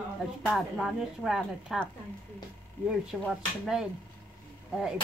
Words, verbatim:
As bad man as well at top. You see what's the name? Uh,